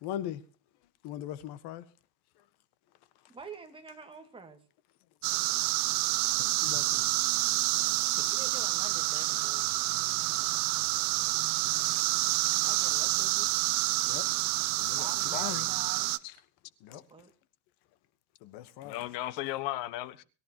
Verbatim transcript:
Lundy, you want the rest of my fries? Sure. Why you ain't bringing her own fries? Yep. Yep. The best fries. Y'all gonna say your line, Alex.